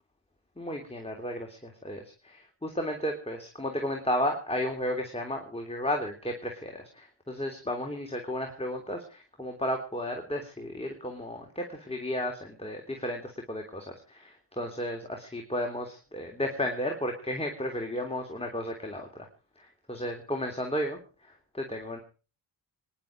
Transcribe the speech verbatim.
Muy bien, la verdad, gracias a Dios. Justamente, pues, como te comentaba, hay un juego que se llama Would You Rather, ¿qué prefieres? Entonces, vamos a iniciar con unas preguntas como para poder decidir como qué preferirías entre diferentes tipos de cosas. Entonces, así podemos eh, defender por qué preferiríamos una cosa que la otra. Entonces, comenzando yo, te tengo una.